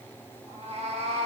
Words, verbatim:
(no speech)